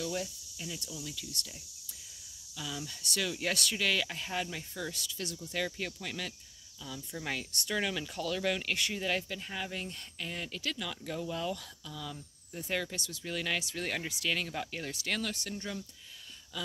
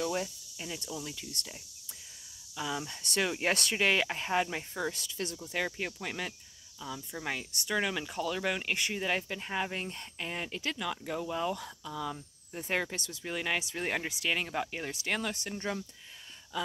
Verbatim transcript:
deal with, and it's only Tuesday. Um, so yesterday I had my first physical therapy appointment um, for my sternum and collarbone issue that I've been having, and it did not go well. Um, the therapist was really nice, really understanding about Ehlers-Danlos syndrome.